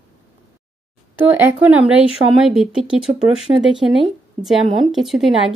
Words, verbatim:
তো এখন আমরা এই সময় ভিত্তিক কিছু প্রশ্ন দেখে নেই। যেমন কিছুদিন আগে